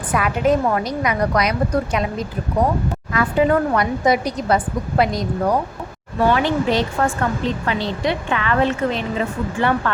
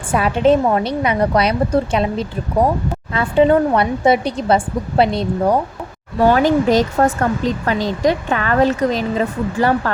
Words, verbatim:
Saturday morning நாங்கள் Coimbatore கிளம்பிகிட்ருக்கோம். Afternoon one தேர்ட்டிக்கு bus book பண்ணியிருந்தோம். மார்னிங் பிரேக்ஃபாஸ்ட் கம்ப்ளீட் பண்ணிவிட்டு ட்ராவலுக்கு வேணுங்கிற ஃபுட்லாம்